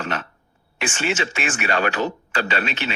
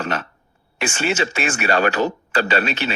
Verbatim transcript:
करना। इसलिए जब तेज गिरावट हो तब डरने की नहीं।